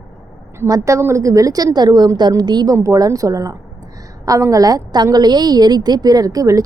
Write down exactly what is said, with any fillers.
மற்றவங்களுக்கு வெளிச்சம் தருவம் தரும் தீபம் போலன்னு சொல்லலாம். அவங்கள தங்களையே எரித்து பிறருக்கு வெளிச்சம்